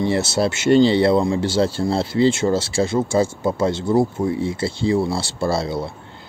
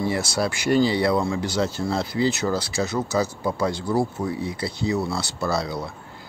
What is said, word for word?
Сообщение, я вам обязательно отвечу, расскажу, как попасть в группу и какие у нас правила.